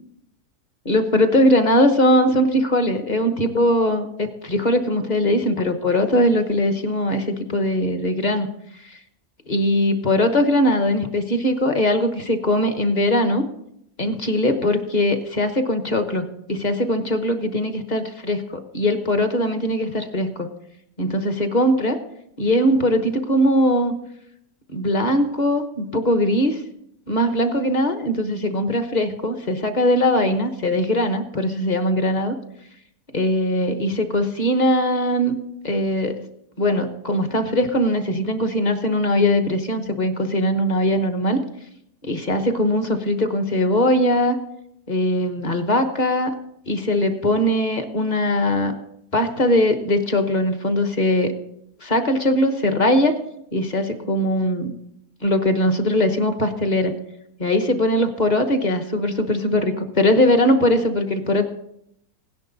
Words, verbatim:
Los porotos granados son, son frijoles, es un tipo, es frijoles como ustedes le dicen, pero porotos es lo que le decimos a ese tipo de, de grano. Y porotos granados en específico es algo que se come en verano en Chile porque se hace con choclo y se hace con choclo que tiene que estar fresco y el poroto también tiene que estar fresco. Entonces se compra y es un porotito como blanco, un poco gris, más blanco que nada. Entonces se compra fresco, se saca de la vaina, se desgrana, por eso se llaman granados, eh, y se cocinan. Eh, bueno, como están frescos no necesitan cocinarse en una olla de presión, se pueden cocinar en una olla normal y se hace como un sofrito con cebolla, eh, albahaca y se le pone una pasta de, de choclo. En el fondo se saca el choclo, se raya y se hace como un, lo que nosotros le decimos pastelera. Y ahí se ponen los porotos y queda súper, súper, súper rico. Pero es de verano por eso, porque el poroto